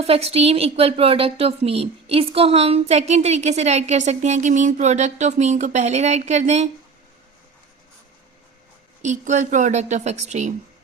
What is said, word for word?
Of extreme equal product of mean. इसको हम second तरीके से राइट कर सकते हैं कि मीन प्रोडक्ट ऑफ मीन को पहले राइट कर दें, इक्वल प्रोडक्ट ऑफ एक्सट्रीम।